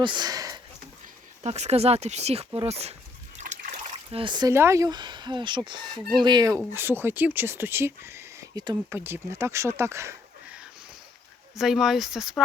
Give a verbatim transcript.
Роз, так сказати, всіх порозселяю, щоб були у сухоті, в чистоті і тому подібне. Так що так займаюся справою.